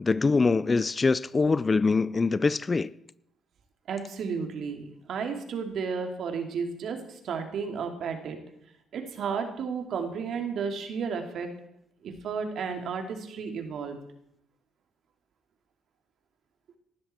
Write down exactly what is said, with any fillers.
The Duomo is just overwhelming in the best way. Absolutely. I stood there for ages just starting up at it. It's hard to comprehend the sheer effect, effort, and artistry evolved.